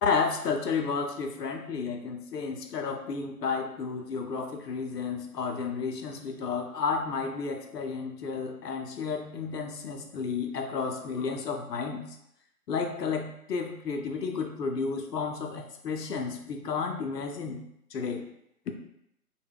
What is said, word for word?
Perhaps culture evolves differently. I can say instead of being tied to geographic regions or generations we talk, art might be experiential and shared intentionally across millions of minds. Like collective creativity could produce forms of expressions we can't imagine today.